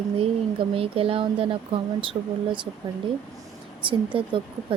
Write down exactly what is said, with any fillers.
ఇంకా మీకు ఎలా ఉందో నాకు కామెంట్స్ రూపంలో చెప్పండి. చింత తొక్కు